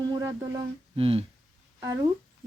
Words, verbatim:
কুমুৰাৰ দলং আৰু